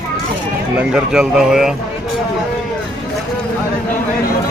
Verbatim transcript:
ਲੰਗਰ ਚੱਲਦਾ ਹੋਇਆ।